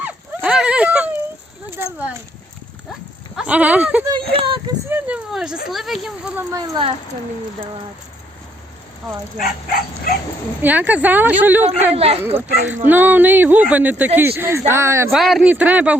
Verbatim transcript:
Ну давай. А ага. Ну якось, я не можу. Сливи їм було найлегко мені давати. О, я. Я казала, Любка що Любка, ну в неї губи не такі, а Барні треба